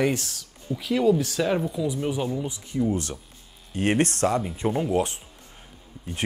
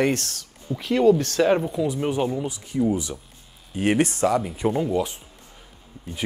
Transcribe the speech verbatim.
Mas o que eu observo com os meus alunos que usam? E eles sabem que eu não gosto. E